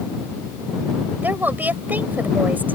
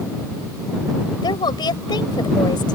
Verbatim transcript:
There won't be a thing for the boys to